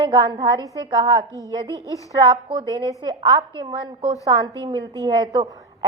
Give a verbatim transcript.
गांधारी से कहा कि यदि इस श्राप को देने से आपके मन को शांति मिलती है तो